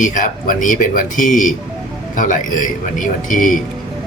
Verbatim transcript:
ดีครับวันนี้เป็นวันที่เท่าไหร่เอ่ยวันนี้วันที่